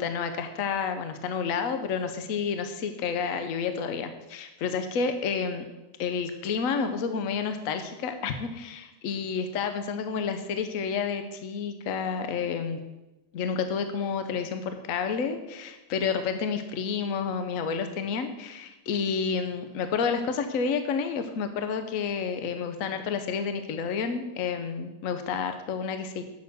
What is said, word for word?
No, acá está, bueno, está nublado, pero no sé si, no sé si caiga lluvia todavía. Pero sabes que el clima me puso como medio nostálgica y estaba pensando como en las series que veía de chica. Em, yo nunca tuve como televisión por cable, pero de repente mis primos o mis abuelos tenían. Y em, me acuerdo de las cosas que veía con ellos. Pues me acuerdo que eh, me gustaban harto las series de Nickelodeon. Em, me gustaba harto una que se